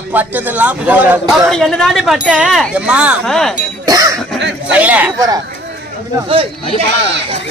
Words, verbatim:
பட்டதெல்லாம் அப்படி என்னதானே பட்ட